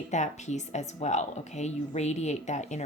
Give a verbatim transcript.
that peace as well, okay? You radiate that inner